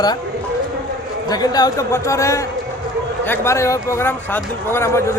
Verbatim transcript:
যেখানটা হয়তো বছরে একবারে প্রোগ্রাম সাত দিন প্রোগ্রাম হয়।